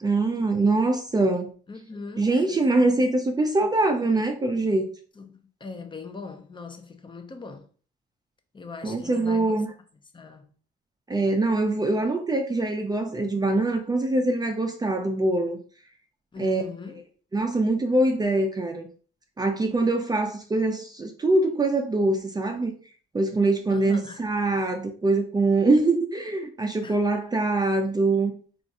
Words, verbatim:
Ah, nossa. Uhum. Gente, uma receita super saudável, né? Pelo jeito. É bem bom. Nossa, fica muito bom. Eu acho que Nossa, eu ele vai vou. gostar dessa. É, não, eu vou, eu anotei que já ele gosta de banana, com certeza ele vai gostar do bolo. Uhum. Nossa, muito boa ideia, cara. Aqui, quando eu faço as coisas, tudo coisa doce, sabe? Coisa com leite Aham. condensado, coisa com achocolatado.